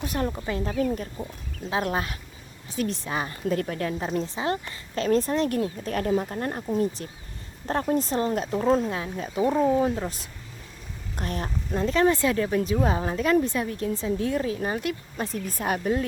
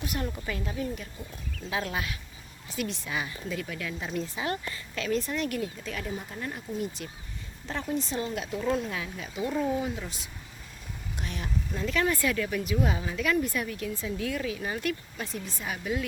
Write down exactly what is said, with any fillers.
Aku selalu kepengen, tapi mikirku ntar lah, pasti bisa, daripada ntar menyesal. Kayak misalnya gini, ketika ada makanan aku ngicip, ntar aku nyesel nggak turun kan, nggak turun terus kayak nanti kan masih ada penjual, nanti kan bisa bikin sendiri, nanti masih bisa beli.